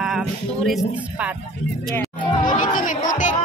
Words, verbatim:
um, tourist spot. Yeah. Oh, dito may putik.